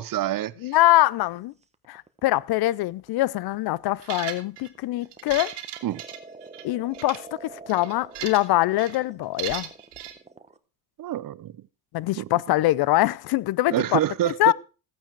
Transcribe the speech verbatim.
eh. No, ma però per esempio io sono andata a fare un picnic mm. in un posto che si chiama la Valle del Boia. Oh. Ma dici posto allegro, eh? Dove ti porta? Chissà?